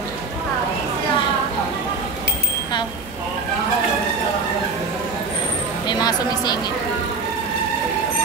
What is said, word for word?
不好意思哦。好。May mga sumisingit.